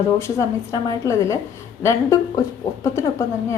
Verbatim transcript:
ദോഷ സമ്മിശ്രമായിട്ടുള്ളതിൽ രണ്ടും ഒപ്പത്തിനൊപ്പം തന്നെയാണ്